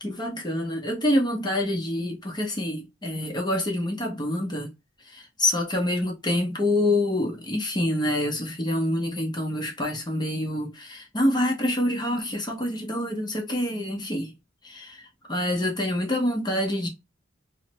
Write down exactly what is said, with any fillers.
Que bacana. Eu tenho vontade de ir, porque assim, é, eu gosto de muita banda, só que ao mesmo tempo, enfim, né? Eu sou filha única, então meus pais são meio. Não vai pra show de rock, é só coisa de doido, não sei o quê, enfim. Mas eu tenho muita vontade.